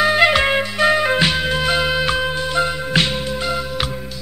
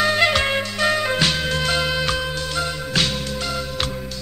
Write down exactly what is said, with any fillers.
(no speech)